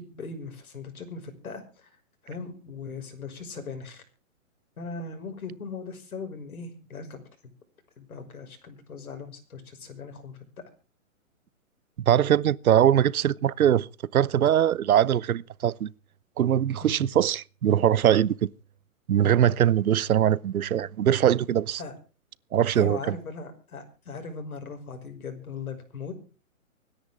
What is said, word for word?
باقي سندوتشات مفتقة، فاهم، وسندوتشات سبانخ. فممكن يكون هو ده السبب إن إيه العيال كانت بتحب بتحبها وكده، عشان كانت بتوزع عليهم سندوتشات سبانخ ومفتقة. انت عارف يا ابني، انت اول ما جبت سيره مارك افتكرت بقى العاده الغريبه بتاعته دي. كل ما بيجي يخش الفصل بيروح رافع ايده كده من غير ما يتكلم، ما بيقولش السلام عليكم، ما بيقولش اي حاجه، وبيرفع ايده كده بس. آه. ما اعرفش أيوة، هو كان. عارف أنا آه، عارف أنا الرفعة دي بجد والله بتموت.